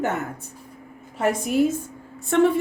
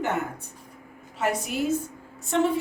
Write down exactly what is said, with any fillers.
that. Pisces, some of you